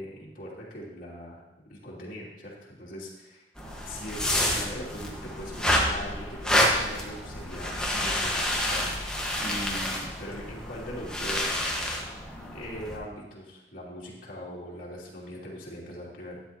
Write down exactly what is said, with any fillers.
importa que es la, el contenido, ¿cierto? Entonces, si es que te puedes contar algo, te puedes hacer algo, pero ¿en cuál de los dos eh, ámbitos, la música o la gastronomía, te gustaría empezar primero?